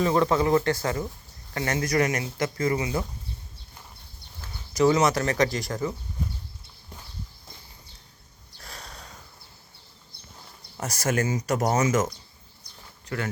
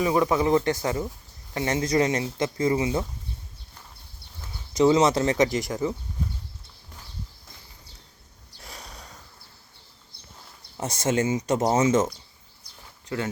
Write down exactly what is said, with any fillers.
కూడా పగలు కొట్టేస్తారు. కానీ నంది చూడండి ఎంత ప్యూర్గా ఉందో. చెవులు మాత్రమే కట్ చేశారు. అస్సలు ఎంత బాగుందో చూడండి.